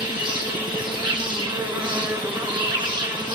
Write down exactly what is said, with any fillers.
(no speech)